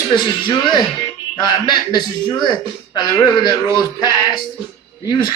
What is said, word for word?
Missus Julie. Now, I met Missus Julie by the river that rolls past the used